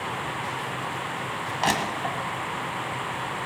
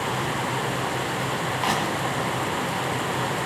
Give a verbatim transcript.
(no speech)